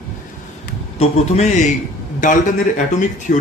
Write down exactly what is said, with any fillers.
তো প্রথমে এই ডাল্টনের অ্যাটমিক থিওরি